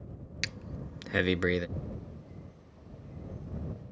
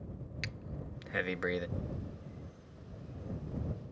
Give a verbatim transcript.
Heavy breathing.